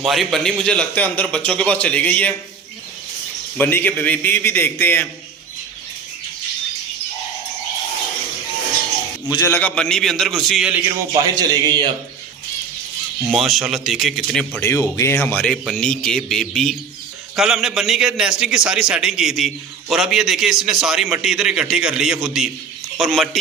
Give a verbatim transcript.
हमारी बन्नी मुझे लगता है अंदर बच्चों के पास चली गई है। बन्नी के बेबी भी देखते हैं। मुझे लगा बन्नी भी अंदर घुसी है लेकिन वो बाहर चली गई है। अब माशाल्लाह देखिए कितने बड़े हो गए हैं हमारे बन्नी के बेबी। कल हमने बन्नी के नेस्टिंग की सारी सेटिंग की थी और अब ये देखिए इसने सारी मिट्टी इधर इकट्ठी कर ली है खुद ही। और मिट्टी